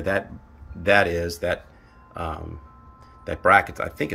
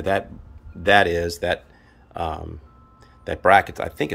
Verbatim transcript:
that that is that um, that bracket, I think